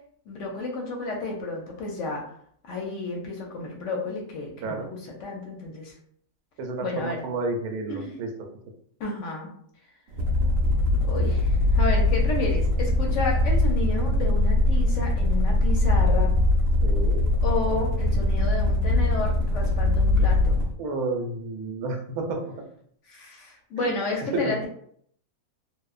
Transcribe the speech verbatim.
brócoli con chocolate de pronto, pues ya ahí empiezo a comer brócoli que, que no me Claro, gusta tanto, entonces, es una bueno, a forma ver. como de digerirlo. Listo. Ajá. Uy. A ver, ¿qué prefieres? ¿Escuchar el sonido de una tiza en una pizarra Sí. o el sonido de un tenedor raspando un plato? Uy, no. Bueno, es que te la